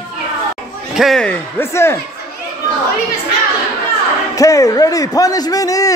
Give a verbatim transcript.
Okay, listen. Okay, ready? Punishment is